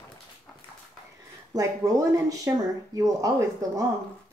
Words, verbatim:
Like Roland and Shimmer, you will always belong.